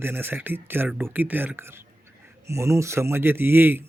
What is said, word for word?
देण्यासाठी चार डोकी तयार कर, म्हणून समाजात ये,